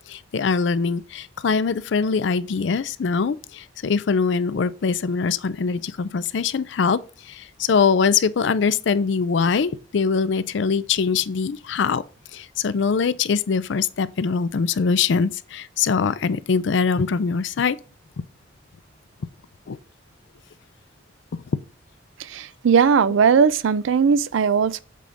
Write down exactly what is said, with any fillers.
They are learning climate friendly ideas now. So even when workplace seminars on energy conservation help, so once people understand the why, they will naturally change the how. So knowledge is the first step in long-term solutions. So anything to add on from your side? Yeah, well, sometimes I also